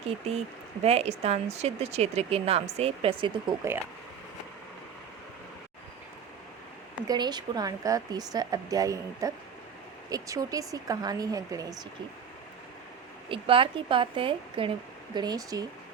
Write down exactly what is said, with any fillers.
की थी, वह स्थान सिद्ध क्षेत्र के नाम से प्रसिद्ध हो गया। गणेश पुराण का तीसरा अध्याय यहीं तक। एक छोटी सी कहानी है गणेश जी की। एक बार की बात है, गण गणेश जी